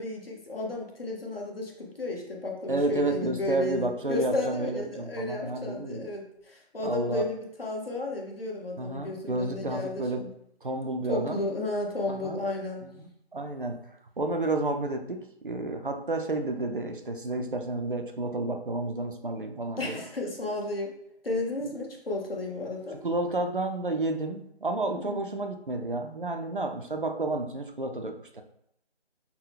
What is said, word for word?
yiyeceksin. O adam televizyonda arada çıkıp diyor ya işte baklava evet, şöyle evet, gösterdi, bak şöyle yapacağım, öyle yapacağım, öyle yapacağım diye. Evet. O adamda öyle bir tarzı var ya, biliyorum adamı. Gözlükte hafif böyle tombul bir Toplu, adam. Ha, tombul Aha. aynen. Aynen. Onunla biraz muhabbet ettik. E, hatta şey de dedi işte size isterseniz bir de çikolatalı baklavamızdan ısmarlayayım falan dedi. Ismarlayayım. Denediniz mi çikolatalıyı bu arada? Çikolatadan da yedim ama çok hoşuma gitmedi ya. Yani ne yapmışlar? Baklavanın içine çikolata dökmüşler.